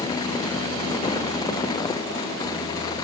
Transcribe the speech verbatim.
(no speech)